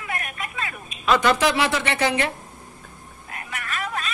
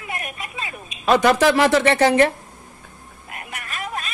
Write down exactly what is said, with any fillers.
Cut ಮಾಡು. ಅವ್ ತಪ್ಪ ತಪ್ಪ ಮಾತಾಡ್ದೆ ಯಾಕೆ ಹಂಗೆ?